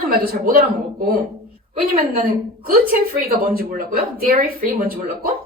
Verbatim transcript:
말도 잘 못 알아먹었고, 왜냐면 나는 gluten free가 뭔지 몰랐고요, dairy free 뭔지 몰랐고,